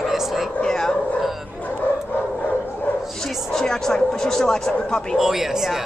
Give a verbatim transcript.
obviously. Yeah. Um, she's she acts like, but she still acts like a puppy. Oh yes, yeah. yeah.